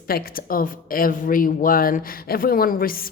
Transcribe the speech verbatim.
respect of everyone. Everyone respects